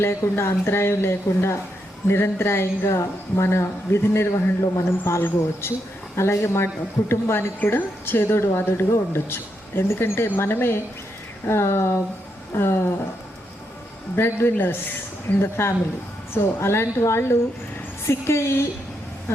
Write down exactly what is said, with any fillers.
లేకుండా అంతరాయం లేకుండా నిరంతరాయంగా మన విధి నిర్వహణలో మనం పాల్గొవచ్చు. అలాగే మా కుటుంబానికి కూడా చేదోడు వాదోడుగా ఉండొచ్చు. ఎందుకంటే మనమే bread winners in the family. So అలాంటి వాళ్ళు సిక్ అయ్యి